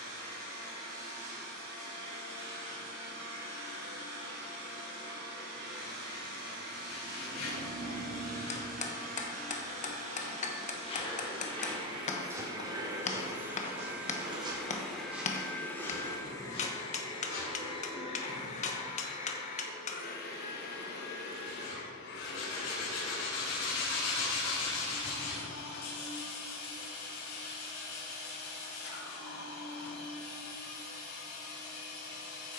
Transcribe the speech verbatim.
(no speech)